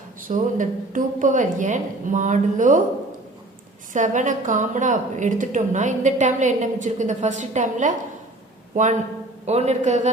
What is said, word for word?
So இந்த two power n modulo செவனை காமனாக எடுத்துட்டோம்னா இந்த டேர்மில் என்ன மிச்சிருக்கும்? இந்த ஃபஸ்ட்டு டேர்மில் ஒன் ஒன்று இருக்கிறது